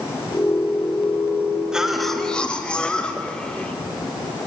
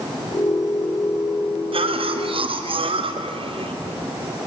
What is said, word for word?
(no speech)